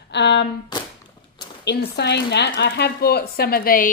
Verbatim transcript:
Um, in saying that, I have bought some of the